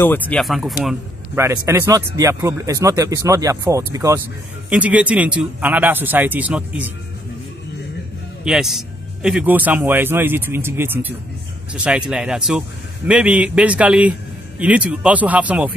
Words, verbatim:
with their francophone brothers, and it's not their problem. It's not. It's not their fault, because integrating into another society is not easy. Yes, if you go somewhere, it's not easy to integrate into society like that. So maybe basically you need to also have some of